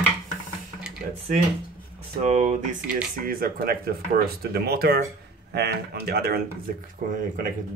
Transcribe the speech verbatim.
Let's see. So these E S Cs are connected, of course, to the motor, and on the other end is connected